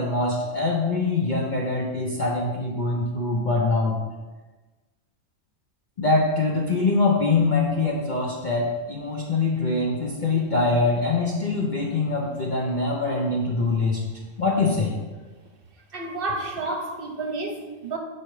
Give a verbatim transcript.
Almost every young adult is silently going through burnout. That uh, the feeling of being mentally exhausted, emotionally drained, physically tired, and still waking up with a never ending to do list. What do you say? And what shocks people is